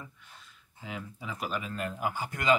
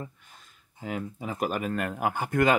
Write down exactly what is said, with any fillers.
um, and I've got that in there. I'm happy with that.